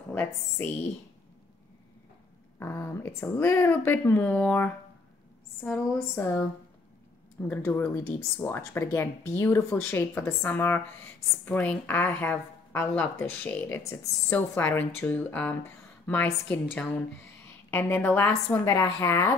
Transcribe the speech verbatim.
let's see. Um, it's a little bit more subtle, so I'm going to do a really deep swatch. But again, beautiful shade for the summer, spring. I have, I love this shade. It's, it's so flattering to um, my skin tone. And then the last one that I have